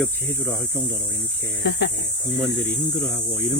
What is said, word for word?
역시 해주라 할 정도로 이렇게 공무원들이 힘들어하고 이런